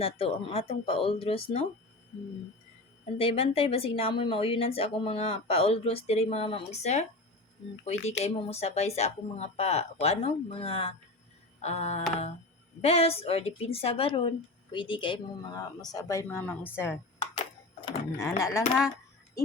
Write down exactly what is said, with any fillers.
nato ang atong pa-oldros, no? Hmm. Bantay-bantay basig naamoy mauyunan sa akong mga pa-oldros diri mga ma'am sir. Hmm, pwede kay mo musabay sa akong mga pa ano, mga uh, best or dipinsa baron. Pwede kay mo mga musabay mga ma'am sir. Hmm, ana lang ha.